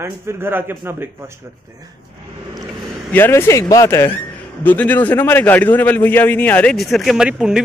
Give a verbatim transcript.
And फिर घर आके अपना ब्रेकफास्ट करते हैं। यार वैसे एक बात है, दो तीन दिनों से ना हमारे गाड़ी धोने वाले भैया भी नहीं आ रहे, जिस करके हमारी पुंडी